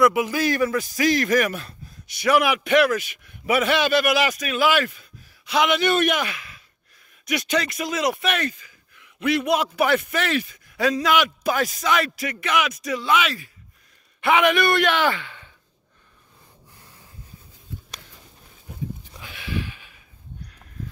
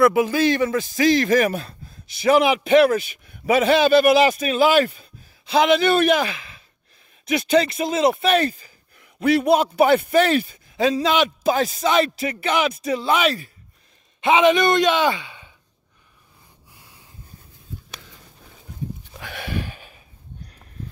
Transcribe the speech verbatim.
believe and receive him shall not perish, but have everlasting life. Hallelujah. Just takes a little faith. We walk by faith and not by sight to God's delight. Hallelujah.